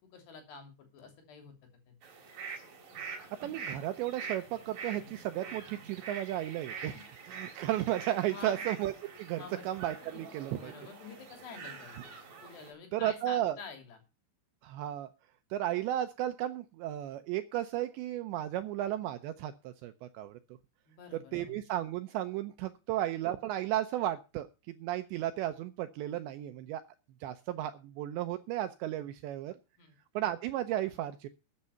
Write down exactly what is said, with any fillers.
तू कशाला काम करतो? असं काही होतं का कधी? आता मी घरात एवढा स्वयंपाक करतो ह्याची सगळ्यात मोठी चीड तर माझ्या आईला येते. कारण माझ्या आईचं हां. असं मत आहे, की हां, घरचं हां. काम बायकांनी केलं पाहिजे. बरं, मग तुम्ही ते कसं हँडल करता? तुम्ही म्हणजे तर काय आता सांगता आईला? हां. तर आईला आजकाल कारण अ, एक कसं आहे, की माझ्या मुलाला माझ्याच हातचा स्वयंपाक आवडतो. तर बरं, ते बरं. मी सांगून, सांगून थकतो आईला. पण आईला असं वाटतं, की नाही तिला ते अजून पटलेलं नाहीये. म्हणजे आ जास्त भा बोलणं होत नाही आजकाल या विषयावर. हं. पण आधी माझी आई फार चिड